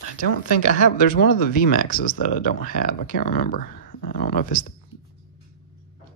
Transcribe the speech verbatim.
I don't think I have. There's one of the V MAXes that I don't have. I can't remember. I don't know if it's the